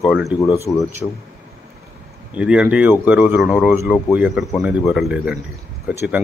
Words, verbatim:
Quality కూడా చూడొచ్చు. ఇది అంటే ఒక్క రోజు రెండో రోజులో పోయి అక్కడ కొనేది బర్రెలు లేదండి. ఖచ్చితంగా